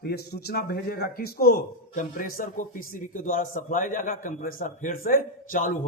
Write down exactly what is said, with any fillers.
तो ये सूचना भेजेगा किसको, कंप्रेसर को, पीसीबी के द्वारा सप्लाई जाएगा, कंप्रेसर फिर से चालू हो